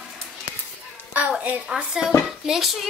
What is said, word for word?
Oh, and also make sure you